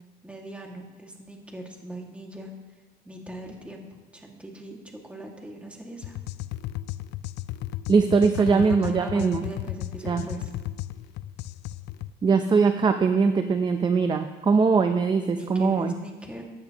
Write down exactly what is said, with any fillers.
mediano, Snickers, vainilla, mitad del tiempo, chantilly, chocolate y una cereza. Listo, listo, ya mismo, ya mismo. Ya. Ya estoy acá, pendiente, pendiente. Mira, ¿cómo voy? Me dices, ¿cómo voy? Snickers,